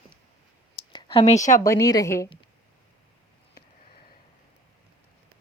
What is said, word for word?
हमेशा बनी रहे।